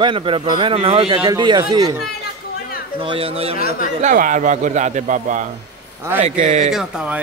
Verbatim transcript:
Bueno, pero por lo menos mejor que aquel día, sí. No, ya no, ya me lo estoy cortando. La barba, acuérdate, papá. Ah, es, que, es que no estaba ahí.